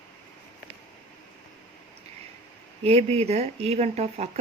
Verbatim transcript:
A be the event of occurrence